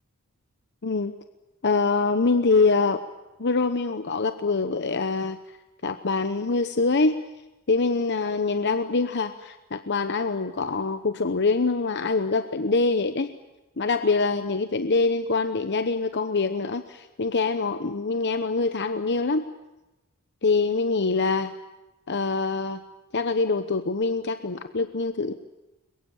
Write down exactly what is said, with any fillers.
Ừ. Ờ, mình thì ờ, vừa rồi mình cũng có gặp gỡ với à, các bạn hồi xưa ấy, thì mình à, nhận ra một điều là các bạn ai cũng có cuộc sống riêng, nhưng mà ai cũng gặp vấn đề vậy đấy, mà đặc biệt là những cái vấn đề liên quan đến gia đình và công việc nữa. Mình nghe mọi mình nghe mọi người than cũng nhiều lắm, thì mình nghĩ là ờ, chắc là cái độ tuổi của mình chắc cũng áp lực nhiều thứ.